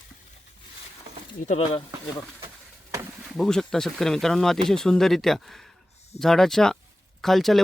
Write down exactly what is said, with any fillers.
इथं बघा, हे बघ, बघू शकता शेतकरी मित्रांनो, अतिशय सुंदररित्या झाडाच्या खालच्या